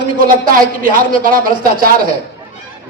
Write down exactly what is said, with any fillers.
आदमी को लगता है कि बिहार में बड़ा भ्रष्टाचार है।